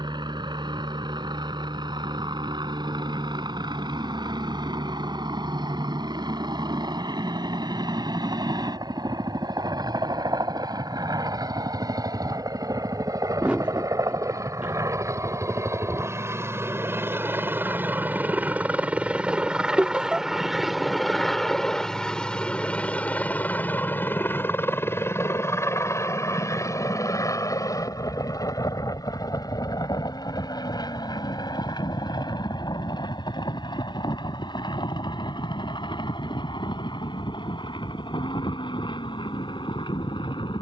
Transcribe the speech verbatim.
(no speech)